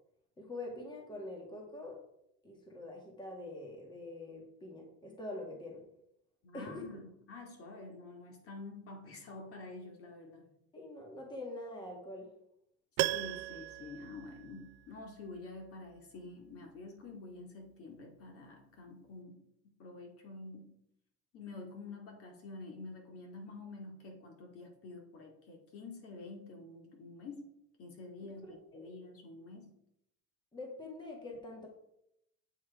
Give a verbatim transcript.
El jugo de piña con el coco y su rodajita de, de piña. Es todo lo que tiene. Ah, ah, suave, no, no es tan, tan pesado para ellos, la verdad. Sí, no, no tiene nada de alcohol. Sí, sí, sí, ah, bueno. No, sí voy a ver para ver si me arriesgo y voy en septiembre para Cancún. Aprovecho y, y me doy como unas vacaciones. ¿Y me recomiendas más o menos qué, cuántos días pido por ahí? ¿Qué, quince, veinte, un, un mes? ¿quince Yo días, creo veinte días, un mes? Depende de qué tanto